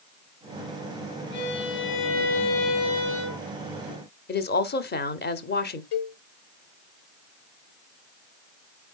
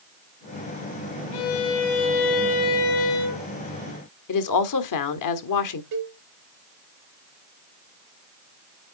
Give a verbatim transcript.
It is also found as washing.